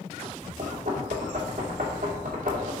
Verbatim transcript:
(no speech)